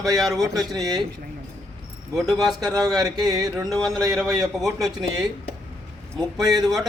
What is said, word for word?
యాభై ఆరు ఓట్లు వచ్చినాయి. బొడ్డు భాస్కర్ రావు గారికి రెండు వందల ఇరవై ఒక్క ఓట్లు వచ్చినాయి. ముప్పై ఐదు ఓట్ల